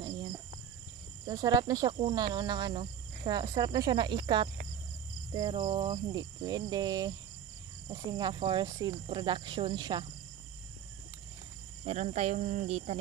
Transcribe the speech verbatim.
Ayan. So, sarap na siya kunan o ng ano. Sarap na siya na ikat. Pero, hindi pwede. Kasi nga, for seed production siya. Meron tayong gitanim.